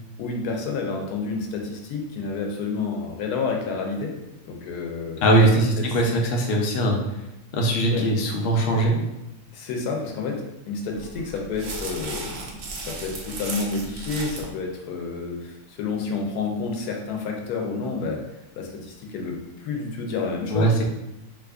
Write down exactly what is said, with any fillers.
où une personne avait entendu une statistique qui n'avait absolument rien à voir avec la réalité. Donc, euh, Ah oui, les statistiques, ouais, c'est vrai que ça, c'est aussi un, un sujet qui est ouais, souvent changé. c'est ça, parce qu'en fait, une statistique, ça peut être, euh, ça peut être totalement modifié, ça peut être, euh, selon si on prend en compte certains facteurs ou non, ben, la statistique, elle ne veut plus du tout dire la même Ouais, chose. c'est